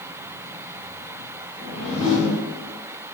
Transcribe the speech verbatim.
(no speech)